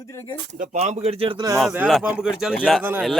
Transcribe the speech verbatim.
இந்த பாம்பு கடிச்ச இடத்துல வேற பாம்பு கடிச்சாலும்